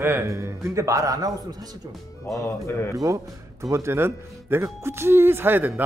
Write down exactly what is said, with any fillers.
네. 네. 근데 말 안 하고 쓰면 사실 좀. 아, 네. 그리고 두 번째는 내가 굳이 사야 된다.